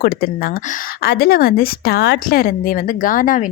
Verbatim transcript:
கொடுத்துருந்தாங்க. அதில் வந்து ஸ்டார்ட்ல இருந்தே வந்து கானாவின்